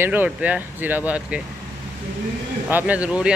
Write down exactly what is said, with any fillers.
Main road पे है जीराबाद के। आपने ज़रूर